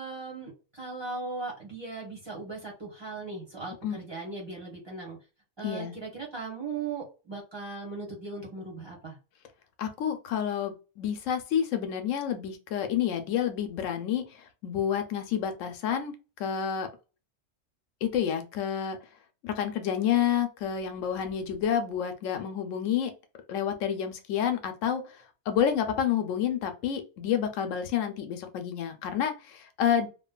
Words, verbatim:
Mmm, kalau dia bisa ubah satu hal nih soal Mhm. pekerjaannya biar lebih tenang, eee, Iya. kira-kira kamu bakal menuntut dia untuk merubah apa? Aku kalau bisa sih sebenarnya lebih ke ini ya, dia lebih berani buat ngasih batasan ke itu ya, ke rekan kerjanya, ke yang bawahannya juga buat nggak menghubungi lewat dari jam sekian atau, eee, boleh nggak apa-apa ngehubungin tapi dia bakal balesnya nanti besok paginya. Karena, eee